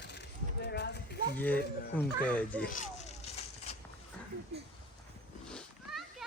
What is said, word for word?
ये उनका है जी।